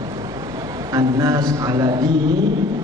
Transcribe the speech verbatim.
An-nas ala dini